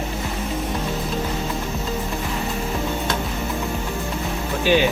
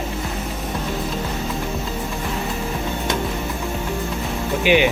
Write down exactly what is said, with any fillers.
โอเค